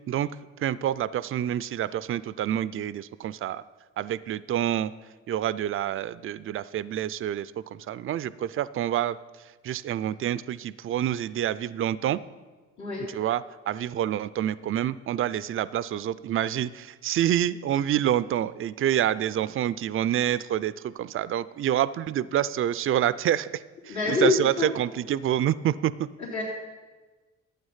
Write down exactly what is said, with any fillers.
Donc, peu importe la personne, même si la personne est totalement guérie, des trucs comme ça, avec le temps, il y aura de la, de, de la faiblesse, des trucs comme ça. Moi, je préfère qu'on va juste inventer un truc qui pourra nous aider à vivre longtemps. Oui. Tu vois, à vivre longtemps, mais quand même, on doit laisser la place aux autres. Imagine si on vit longtemps et qu'il y a des enfants qui vont naître, des trucs comme ça. Donc, il n'y aura plus de place sur la terre. Ben et oui, ça sera très compliqué pour nous. Ben,